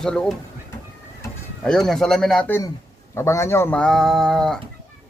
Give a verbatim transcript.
sa loob. Ayun, yung salamin natin. Abangan nyo, ma